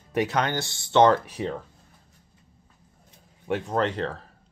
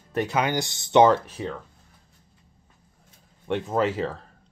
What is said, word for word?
they kind of start here. Like right here.